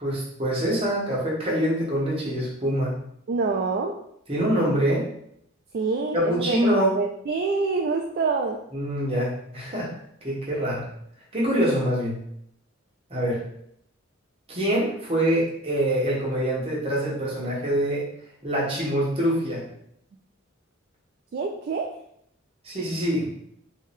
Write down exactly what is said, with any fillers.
Pues, pues esa, café caliente con leche y espuma. No, ¿Tiene un nombre? sí, ese es el Capuchino. nombre. Sí, justo. Mm, ya, qué, qué raro. Qué curioso, más bien. A ver, ¿quién fue eh, el comediante detrás del personaje de La Chimoltrufia? ¿Quién? ¿Qué? Sí, sí, sí.